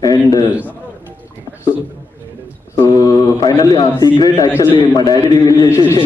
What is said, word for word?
And uh, so, so finally, uh, secret actually my daddy reveal